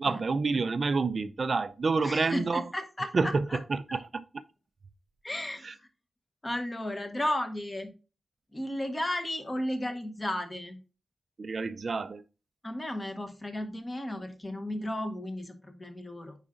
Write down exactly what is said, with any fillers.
Vabbè, un milione, mai convinto, dai. Dove lo prendo? Allora, droghe illegali o legalizzate? Legalizzate. A me non me ne può fregare di meno perché non mi drogo, quindi sono problemi loro.